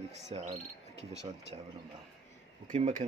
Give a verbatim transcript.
ديك الساعة كيفاش غنتعاملوا معها. وكما كان